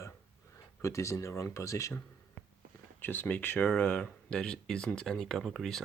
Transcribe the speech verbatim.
uh, put this in the wrong position. Just make sure uh, there isn't any copper grease